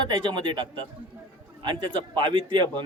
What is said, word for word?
त्याच्यामध्ये टाकतात आणि त्याचं पावित्र्य भंग